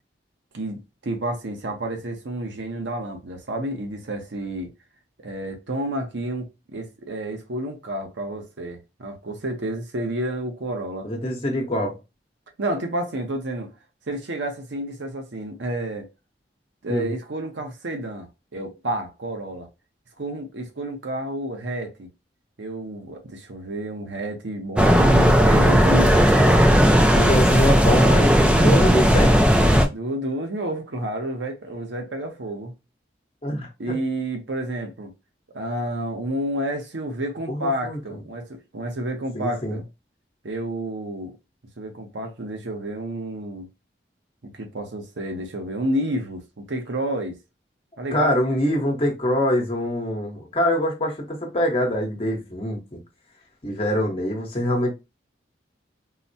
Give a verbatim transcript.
Que, tipo assim, se aparecesse um gênio da lâmpada, sabe? E dissesse, é, toma aqui, um, es- é, escolha um carro para você. Ah, com certeza seria o Com Corolla. certeza seria qual? Não, tipo assim, eu tô dizendo, se ele chegasse assim e dissesse assim, é, é, Hum. escolha um carro sedã, eu, pá, Corolla. Escolha um, escolha um carro hatch, eu, deixa eu ver, um hatch bom. Do, dos novos, claro, vai, os vai pegar fogo. E, por exemplo, ah, um S U V Porra, foi, compacto, cara. um, S- um S U V Sim, compacto. sim. Eu, S U V compacto, deixa eu ver um, o que possa ser, deixa eu ver, um Nivus, um T-Cross, tá ligado? Cara, um Nivo, um T-Cross, um. Cara, eu gosto bastante dessa pegada aí, D vinte e Veronei. Você realmente